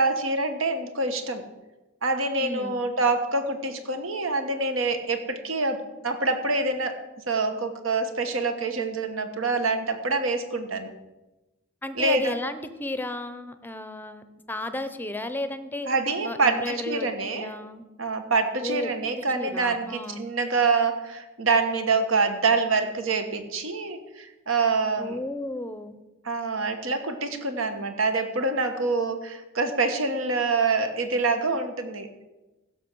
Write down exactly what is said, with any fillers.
ఆ చీర అంటే ఎందుకో ఇష్టం. అది నేను హ్మ్. టాప్‌గా కుట్టించుకొని అది నేను ఎప్పటికి అప్పుడప్పుడు ఏదైనా సో ఒక్కొక్క స్పెషల్ అకేషన్స్ ఉన్నప్పుడు అలాంటప్పుడు అవేసుకుంటాను. అంటే అది లేదా ఎలాంటి చీర? ఆహ్, సాదా చీర లేదంటే అది ఆహ్, పట్టు ఎంబ్రాయిడరీ చీరనే. వచ్చిందా? ఆ! పట్టు ఓహ్! చీరనే. పట్టు కానీ చీర. దానికి ఆ! చిన్నగా దాని మీద ఒక అద్దాలు వర్క్ చేపిచ్చి ఆహ్, ఓహ్! ఆ! అట్లా కుట్టించుకున్నా అనమాట. అదెప్పుడు నాకు ఒక స్పెషల్ ఇదిలాగా ఉంటుంది.